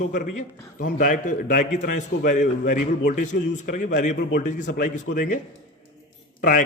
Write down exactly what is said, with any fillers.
Show कर रही है, तो हम डायरेक्ट डायरेक्ट की तरह इसको वेरिएबल वोल्टेज को यूज करेंगे। वेरिएबल वोल्टेज की सप्लाई किसको देंगे?